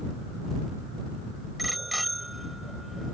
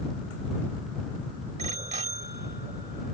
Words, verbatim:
(no speech)